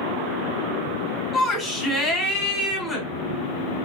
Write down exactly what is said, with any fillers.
For shame!